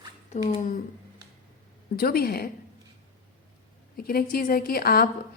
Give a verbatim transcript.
तो जो भी है, लेकिन एक चीज़ है कि आप